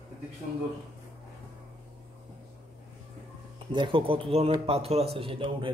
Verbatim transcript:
সুন্দর। দেখো কত ধরনের পাথর আছে সেটা উঠে